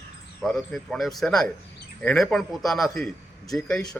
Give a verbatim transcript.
ભારતની ત્રણેય સેનાએ એણે પણ પોતાનાથી જે કંઈ